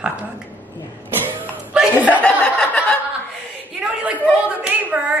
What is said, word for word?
Hot dog. Yeah. Like, you know when you like fold the paper